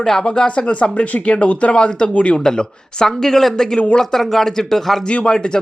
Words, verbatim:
അവകാശങ്ങൾ സംരക്ഷിക്കേണ്ട ഉത്തരവാദിത്തം കൂടി ഉണ്ടല്ലോ. സംഘികൾ എന്തെങ്കിലും ഊളത്തരം കാണിച്ചിട്ട് ഹർജിയുമായിട്ട്